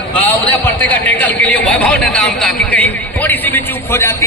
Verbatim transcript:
उदय पड़ते का टेकल के लिए वैभव ने नाम था कि कहीं थोड़ी सी भी चूक हो जाती